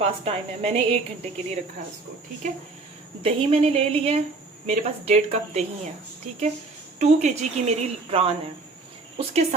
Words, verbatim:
पास time है, मैंने एक घंटे के लिए रखा है उसको, ठीक है। दही मैंने ले लिया है, मेरे पास डेढ़ कप दही है, ठीक है। टू के जी की मेरी प्रान है। उसके